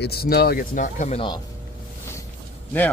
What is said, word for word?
It's snug, it's not coming off. Now,